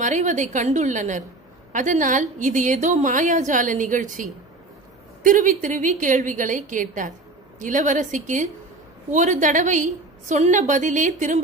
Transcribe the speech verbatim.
மறைவதை கண்டுள்ளனர். அதனால் இது ஏதோ மாயாஜால நிகழ்ச்சி. திருவி திருவி கேள்விகளை கேட்டார். இளவரசிக்கு ஒரு தடவை சொன்ன பதிலே திரும்ப